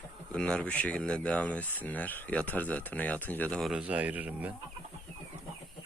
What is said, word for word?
Bunlar bu şekilde devam etsinler. Yatar zaten. Yatınca da horozu ayırırım ben.